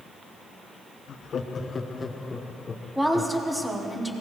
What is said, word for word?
Wallace took the sword and